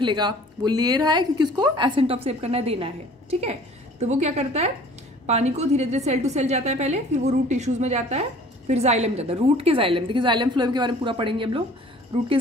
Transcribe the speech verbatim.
लेगा, वो ले रहा है क्योंकि उसको एसिम्प्टॉट करना है, देना है, ठीक है। तो वो क्या करता है, पानी को धीरे धीरे सेल टू सेल जाता है पहले, फिर वो रूट टिश्यूज में जाता है, फिर जाइलम जाता है, रूट के जाइलम। देखिए जाइलम फ्लोएम के बारे में पूरा पढ़ेंगे हम लोग। रूट के